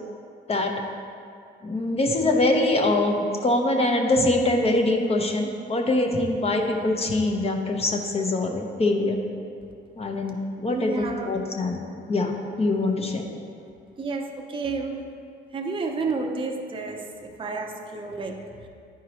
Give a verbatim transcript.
that mm, this is a very uh, common and at the same time very deep question. What do you think? Why people change after success or failure? I mean, what are your Yeah. thoughts and yeah, you want to share? Yes, okay. Have you ever noticed this? If I ask you, like,